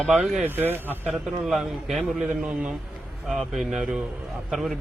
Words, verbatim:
സ്വാഭാവികമായിട്ട് അത്തരത്തിലുള്ള കെ മുരളീധരനൊന്നും പിന്നെ ഒരു അത്ര ഒരു